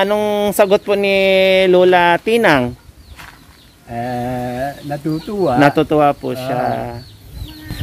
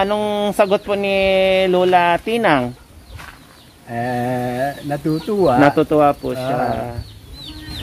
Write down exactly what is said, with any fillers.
Anong sagot po ni Lola Tinang? Eh, natutuwa. Natutuwa po siya. Uh,